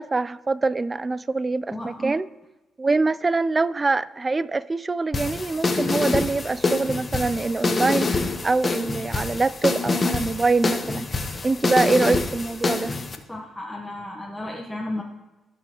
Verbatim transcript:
فهافضّل إن أنا شغلي يبقى في مكان، ومثلًا لو ه هيبقى في شغل جانبي ممكن هو ده اللي يبقى الشغل مثلًا الأونلاين أو اللي على لابتوب أو على موبايل مثلًا، أنتِ بقى إيه رأيِك في الموضوع ده؟ صح، أنا أنا رأيي فعلًا